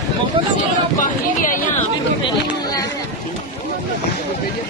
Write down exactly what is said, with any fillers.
Sí, no, pa, y bien, ya, me